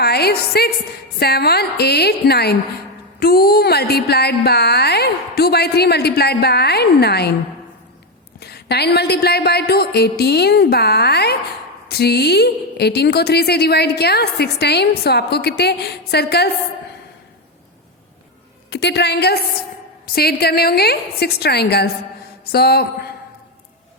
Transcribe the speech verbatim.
five, six, seven, eight, nine. two multiplied by two by three multiplied by nine. nine multiplied by two, eighteen by three. eighteen को three से divide किया six times. सो आपको कितने circles, कितने triangles shade करने होंगे? six triangles. सो